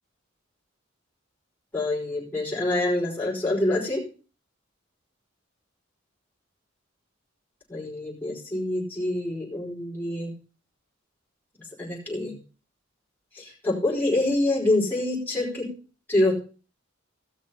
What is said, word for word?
طيب ماشي، أنا يعني اللي هاسألك سؤال دلوقتي؟ طيب يا سيدي قُل لي أسألك إيه؟ طب قُل لي إيه هي جنسية شركة تويوتا؟